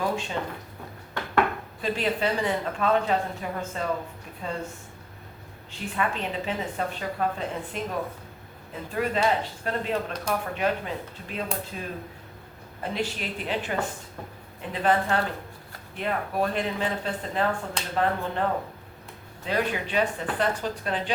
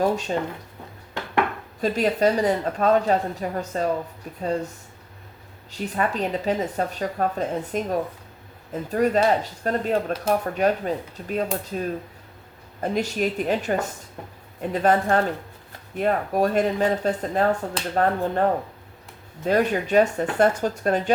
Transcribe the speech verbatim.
emotion. Could be a feminine apologizing to herself because she's happy, independent, self-sure, confident, and single. And through that, she's going to be able to call for judgment, to be able to initiate the interest in divine timing. Yeah, go ahead and manifest it now so the divine will know. There's your justice. That's what's going to judge.